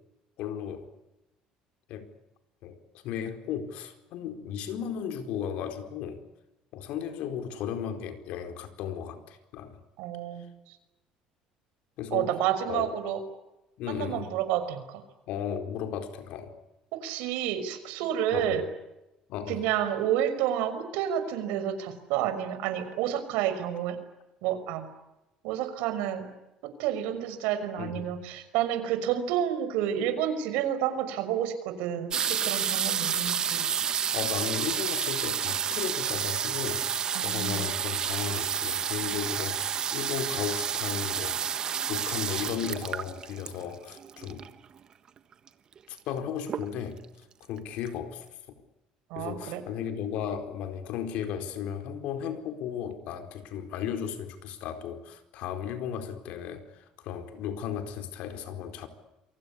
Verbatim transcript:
걸로 앱 어, 구매했고 한 이십만 원 주고 가가지고 어, 상대적으로 저렴하게 여행 갔던 것 같아 나는. 어, 어, 그래서 나 어, 마지막으로 음, 하나만 음, 물어봐도 될까? 어, 물어봐도 돼. 어, 혹시 어, 숙소를 어, 어. 그냥 오 일 동안 호텔 같은 데서 잤어? 아니면, 아니, 오사카의 경우에? 뭐, 아, 오사카는 호텔 이런 데서 자야 되나? 아니면 음. 나는 그 전통 그 일본 집에서도 한번 자보고 싶거든. 혹시 그런 경험이 있는지. 어, 나는 일본 갔을 때 다 호텔에서 자가지고 너가 말한 아, 그런 상황이 있어. 개인적으로 일본 가옥스타일 뭐 료칸 뭐 이런 데서 빌려서 좀 숙박을 하고 싶은데 그런 기회가 없었어. 그래서 아, 그래? 만약에 너가 만약에 그런 기회가 있으면 한번 해보고 나한테 좀 알려줬으면 좋겠어. 나도 다음 일본 갔을 때는 그런 료칸 같은 스타일에서 한번 잡